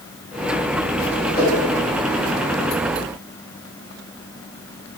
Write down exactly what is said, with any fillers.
(no speech)